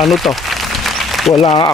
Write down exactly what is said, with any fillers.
Ano to? Wala